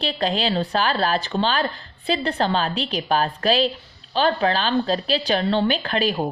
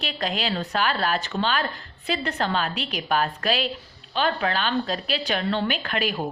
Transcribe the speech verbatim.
के कहे अनुसार राजकुमार सिद्ध समाधि के पास गए और प्रणाम करके चरणों में खड़े हो